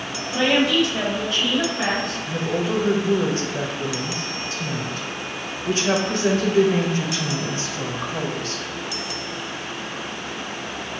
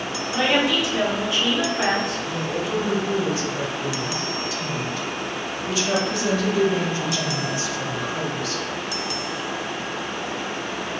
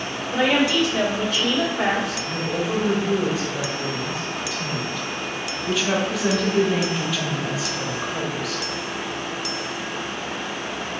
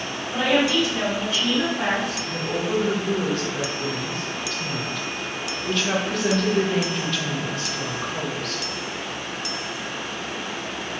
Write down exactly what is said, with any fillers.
but I am eating a little chain of crabs. And over the lures of that last taunt, which represented the danger Jenny must come close.